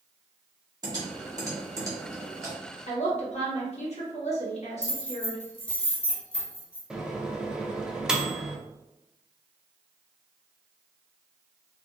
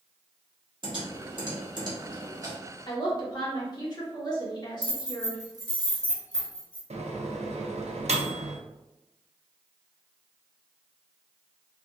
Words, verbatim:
I looked upon my future felicity as secured.